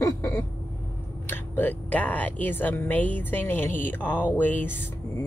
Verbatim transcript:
But God is amazing, and he always